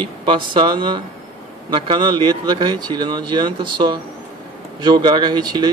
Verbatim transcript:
e passar na, na canaleta da carretilha. Não adianta só jogar a carretilha